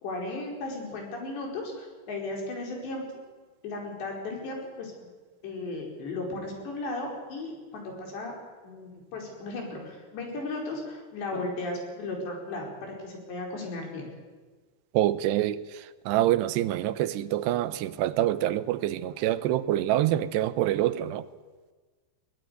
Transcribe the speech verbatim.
cuarenta, cincuenta minutos. La idea es que en ese tiempo, la mitad del tiempo, pues eh, lo pones por un lado y cuando pasa, pues un ejemplo, veinte minutos, la volteas por el otro lado para que se pueda cocinar bien. Ok. Ah, bueno, sí, imagino que sí toca sin falta voltearlo porque si no queda crudo por el lado y se me quema por el otro, ¿no?